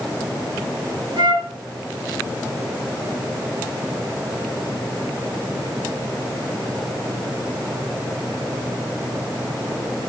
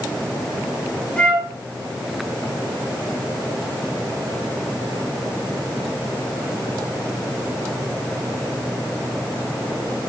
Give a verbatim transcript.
(no speech)